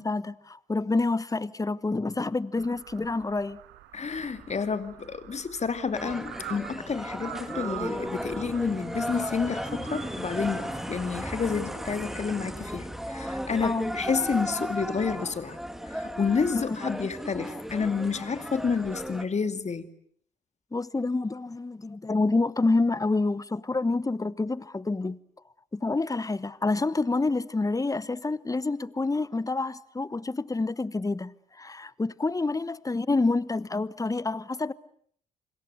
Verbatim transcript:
مساعدة، وربنا يوفقِك يا رب وتبقى صاحبة business كبير عن قريب. يا رب. بُصّي بصراحة بقى من أكتر الحاجات برضه اللي بتقلقني إن الbusiness ينجح فترة وبعدين يقف، يعني حاجة زي دي كنت عايزة أتكلم معاكِ فيها. أنا آه. باحس إن السوق بيتغيّر بسرعة، والناس ذوقها بيختلف، أنا مش عارفة أضمن الاستمرارية إزاي. بُصّي، ده موضوع مهم جدًا، ودي نقطة مهمة أوي، وشطورة إن أنتِ بتركّزي في الحاجات دي. بس هاقول لِك على حاجة، علشان تضمني الاستمرارية أساسًا لازم تكوني متابعة السوق وتشوفي الترندات الجديدة، وتكوني مرنة في تغيير المنتج أو الطريقة حسب